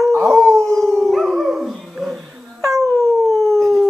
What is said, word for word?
Oh.